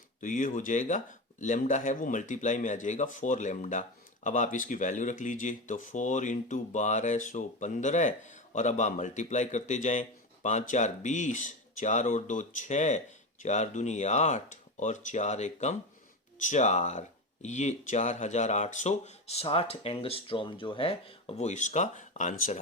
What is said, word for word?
तो ये हो जाएगा, लेमडा है वो मल्टीप्लाई में आ जाएगा फोर लेमडा। अब आप इसकी वैल्यू रख लीजिए, तो फोर इंटू बारह सौ पंद्रह, और अब आप मल्टीप्लाई करते जाएं, पाँच चार बीस, चार और दो छः, चार दूनी आठ और चार एकम चार, ये चार हजार आठ सौ साठ एंगस्ट्रॉम जो है वो इसका आंसर